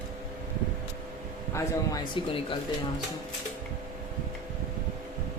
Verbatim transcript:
आज हम आईसी को निकालते हैं यहाँ से।